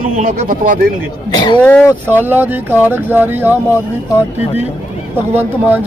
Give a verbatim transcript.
ਹੁਣ ਅੱਗੇ ਫਤਵਾ ਦੇਣਗੇ। ਦੋ ਸਾਲਾਂ ਦੀ ਕਾਰਗੁਜ਼ਾਰੀ ਆਮ ਆਦਮੀ ਪਾਰਟੀ ਦੀ ਭਗਵੰਤ ਮਾਨ